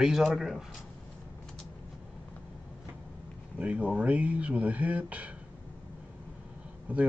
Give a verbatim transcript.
Rays autograph. There you go, Rays with a hit. I think